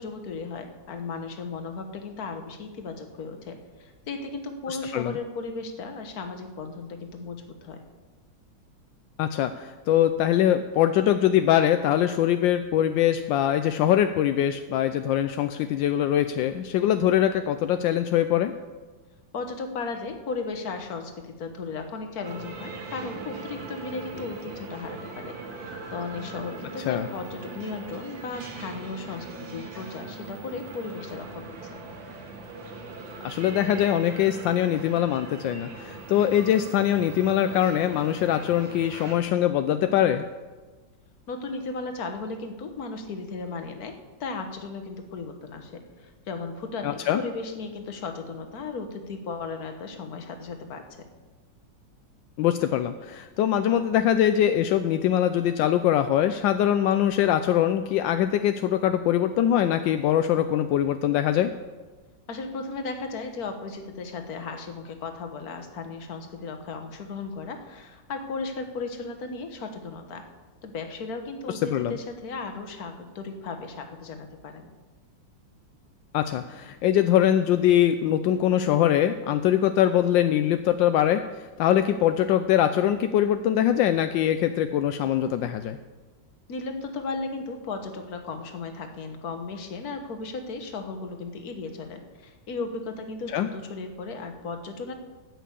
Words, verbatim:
যোগও তৈরি হয়। আর মানুষের মনোভাবটা কিন্তু আরো বেশি ইতিবাচক হয়ে ওঠে। তো এতে কিন্তু পুরো বুঝতে পারলাম। শহরের পরিবেশটা আর সামাজিক বন্ধনটা কিন্তু মজবুত হয়। আচ্ছা, তো তাহলে পর্যটক যদি বাড়ে তাহলে শরীফের পরিবেশ বা এই যে শহরের পরিবেশ বা এই যে ধরেন সংস্কৃতি যেগুলো রয়েছে সেগুলো ধরে রাখা কতটা চ্যালেঞ্জ হয়ে পড়ে? পর্যটক বাড়ালে পরিবেশে আর সংস্কৃতিটা ধরে রাখা অনেক চ্যালেঞ্জিং হয়, কারণ অতিরিক্ত ভিড়ে কিন্তু ঐতিহ্যটা হারাতে পারে। তো অনেক শহর কিন্তু আচ্ছা, তাই পর্যটক নিয়ন্ত্রণ বা স্থানীয় সংস্কৃতির প্রচার সেটা করে পরিবেশটা রক্ষা করছে। আসলে দেখা যায় অনেকেই স্থানীয় নীতিমালা মানতে চায় না। তো এই যে স্থানীয় নীতিমালার কারণে মানুষের আচরণ কি সময়ের সঙ্গে বদলাতে পারে? নতুন নীতিমালা চালু হলে কিন্তু মানুষ ধীরে ধীরে মানিয়ে নেয়, তাই আচরণেও কিন্তু পরিবর্তন আসে। যেমন ভুটানে আচ্ছা, পরিবেশ নিয়ে কিন্তু সচেতনতা আর অতিথি পরায়ণতা সময়ের সাথে সাথে বাড়ছে। বুঝতে পারলাম। তো মাঝেমধ্যে দেখা যায় যে এসব নীতিমালা যদি চালু করা হয়, সাধারণ মানুষের আচরণ কি আগে থেকে ছোটখাটো পরিবর্তন হয় নাকি বড়সড় কোনো পরিবর্তন দেখা যায়? আসলে প্রথমে দেখা যায় যে অপরিচিতদের সাথে হাসি মুখে কথা বলা, স্থানীয় সংস্কৃতি রক্ষায় অংশগ্রহণ করা আর পরিষ্কার পরিচ্ছন্নতা নিয়ে সচেতনতা। তো ব্যবসায়ীরাও কিন্তু বুঝতে পারলাম। অতিথিদের সাথে আরো সাগরিকভাবে স্বাগত জানাতে পারেন। আচ্ছা, এই যে ধরেন যদি নতুন কোনো শহরে আন্তরিকতার বদলে নির্লিপ্ততা বাড়ে, তাহলে কি পর্যটকদের আচরণ কি পরিবর্তন দেখা যায় নাকি এক্ষেত্রে কোনো সামঞ্জত্য দেখা যায়? নির্লিপ্ততা বাড়লে কিন্তু পর্যটকরা কম সময় থাকেন, কম মেশেন আর ভবিষ্যতে শহরগুলো কিন্তু এড়িয়ে চলেন। এই অভিজ্ঞতা কিন্তু আচ্ছা, দ্রুত ছড়িয়ে পড়ে আর পর্যটনের